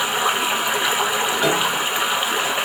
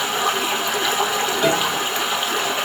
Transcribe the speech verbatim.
(no speech)